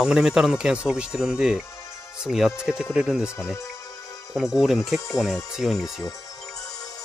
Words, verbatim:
マグネメタルの剣装備してるんで、すぐやっつけてくれるんですかね。このゴーレム結構ね、強いんですよ。